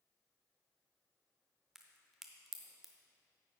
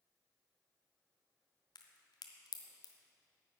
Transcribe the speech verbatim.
(no speech)